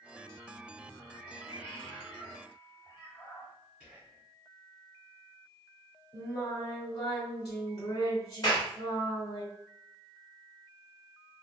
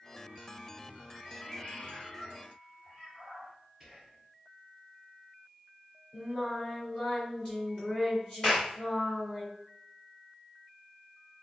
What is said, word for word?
My London Bridge is falling.